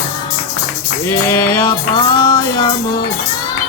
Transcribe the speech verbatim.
ఏ అపాయము